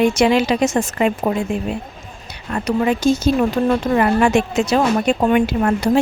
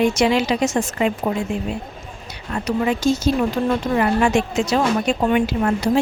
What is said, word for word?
এই চ্যানেলটাকে সাবস্ক্রাইব করে দেবে। আর তোমরা কি কি নতুন নতুন রান্না দেখতে চাও আমাকে কমেন্টের মাধ্যমে